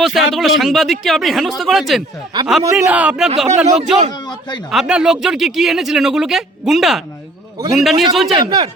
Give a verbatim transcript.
এতগুলো সাংবাদিককে আপনি হেনস্থা করাচ্ছেন? আপনি না আপনার আপনার লোকজন আপনার লোকজন কি কি এনেছিলেন? ওগুলোকে গুন্ডা গুন্ডা নিয়ে চলছেন?